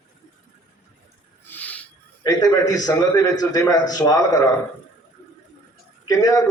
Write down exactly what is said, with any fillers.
ਇੱਥੇ ਬੈਠੀ ਸੰਗਤ ਦੇ ਵਿੱਚ ਜੇ ਮੈਂ ਸਵਾਲ ਕਰਾਂ, ਕਿੰਨਿਆਂ